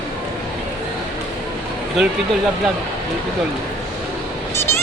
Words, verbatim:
Idol Pidol na vlog. Idol Pidol.